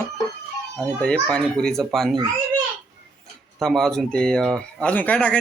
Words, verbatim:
आणि तर हे पाणीपुरीचं पाणी थांबा अजून ते अजून काय टाकायचं